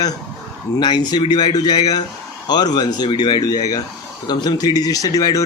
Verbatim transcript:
nine से भी divide हो जाएगा और वन से भी डिवाइड हो जाएगा, तो कम से कम थ्री डिजिट से डिवाइड हो